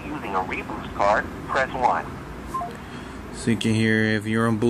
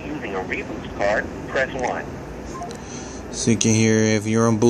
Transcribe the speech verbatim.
Using a reboost card, press one. So you can hear if you're on boost.